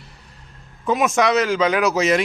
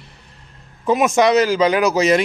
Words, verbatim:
¿Cómo sabe el Valero Collarín